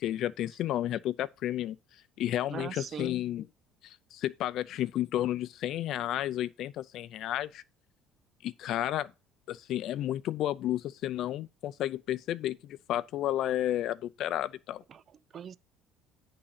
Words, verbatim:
que já tem esse nome, Réplica Premium. E realmente, ah, assim, você paga, tipo, em torno de cem reais, oitenta, cem reais. E, cara, assim, é muito boa a blusa, você não consegue perceber que, de fato, ela é adulterada e tal. Pois